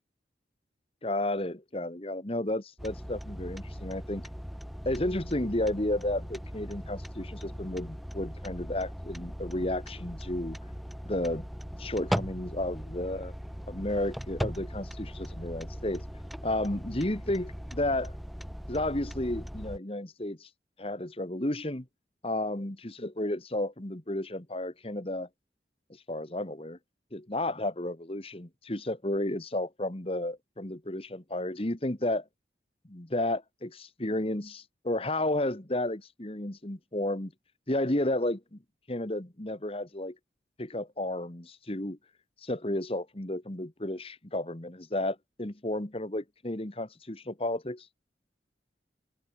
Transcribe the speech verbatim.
Got it. Got it. Got it. No, that's that's definitely very interesting. I think it's interesting the idea that the Canadian constitution system would would kind of act in a reaction to the shortcomings of the American of the constitutional system of the United States. Um, do you think that because obviously, you know, the United States had its revolution um, to separate itself from the British Empire. Canada, as far as I'm aware, did not have a revolution to separate itself from the from the British Empire. Do you think that that experience, or how has that experience informed the idea that like Canada never had to like pick up arms to separate itself from the from the British government? Has that informed kind of like Canadian constitutional politics?